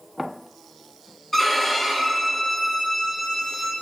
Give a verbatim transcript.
(no speech)